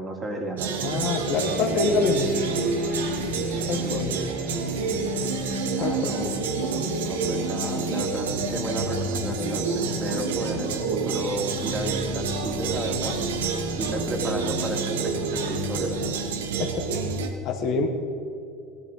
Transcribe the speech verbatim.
no se vería nada. Ah, claro, está caído bien. Qué buena recomendación. Espero poder en el futuro ir a visitar Chile, la verdad, y estar preparando para el efecto de historia. Así mismo.